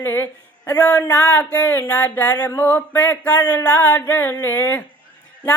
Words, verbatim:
रोना के न धर्मों पे कर लाडले।